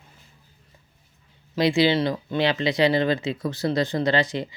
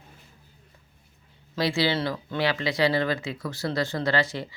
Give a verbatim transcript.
मैत्रिणींनो, मी आपल्या चॅनलवरती खूप सुंदर सुंदर असे